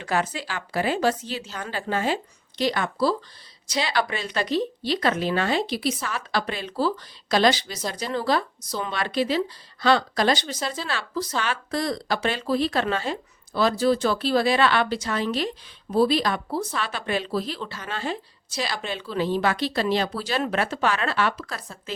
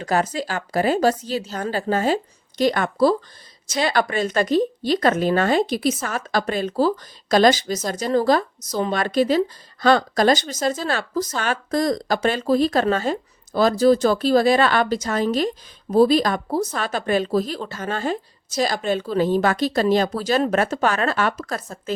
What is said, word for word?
प्रकार से आप करें। बस ये ध्यान रखना है कि आपको छह अप्रैल तक ही ये कर लेना है, क्योंकि सात अप्रैल को कलश विसर्जन होगा सोमवार के दिन। हाँ, कलश विसर्जन आपको सात अप्रैल को ही करना है, और जो चौकी वगैरह आप बिछाएंगे वो भी आपको सात अप्रैल को ही उठाना है, छह अप्रैल को नहीं। बाकी कन्या पूजन व्रत पारण आप कर सकते हैं।